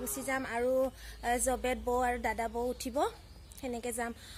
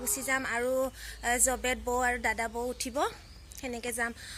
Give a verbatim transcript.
গুচি যাম আৰু জবেত বৌ আৰু দাদা বৌ উঠিব সেনেকৈ যাম